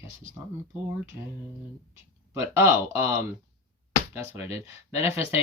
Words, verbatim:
Guess it's not important. But, oh, um, that's what I did. Manifestation.